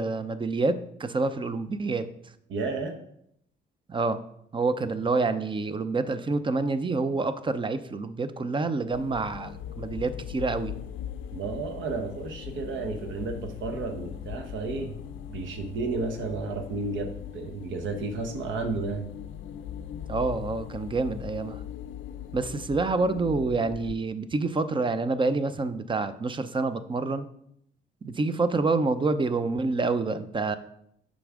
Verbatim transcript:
ميداليات كسبها في الأولمبياد. ياه. اه هو كان اللي هو يعني أولمبياد ألفين وتمانية دي هو أكتر لعيب في الأولمبياد كلها اللي جمع ميداليات كتيرة قوي. ما اه انا بخش كده يعني في الاولمبياد بتفرج وبتاع فايه، بيشدني مثلا اعرف مين جاب انجازات ايه فاسمع عنه يعني. اه اه كان جامد أيامها. بس السباحة برضو يعني بتيجي فترة، يعني أنا بقالي مثلا بتاع اتناشر سنة بتمرن. بتيجي فترة بقى الموضوع بيبقى ممل قوي بقى. انت